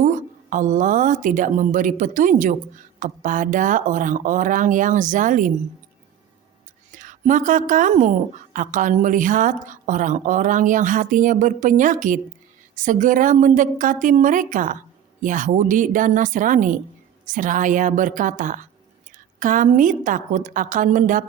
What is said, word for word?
Allah tidak memberi petunjuk kepada orang-orang yang zalim. Maka kamu akan melihat orang-orang yang hatinya berpenyakit segera mendekati mereka, Yahudi dan Nasrani, seraya berkata, "Kami takut akan mendapat